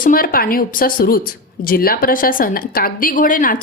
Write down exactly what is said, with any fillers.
सुमार पाणी उपसा सुरूच. जिल्हा प्रशासन कागदी घोडे नाच